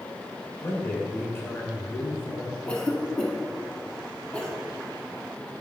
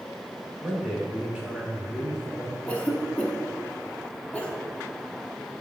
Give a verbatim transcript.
When did we turn blue from